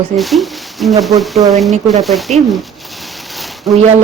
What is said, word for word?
పోసేసి ఇంకా బొట్టు అవన్నీ కూడా పెట్టి ఉయ్యాల